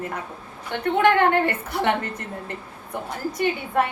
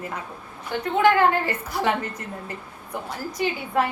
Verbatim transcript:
నాకు సో చూడగానే వేసుకోవాలనిపించిందండి. సో మంచి డిజైన్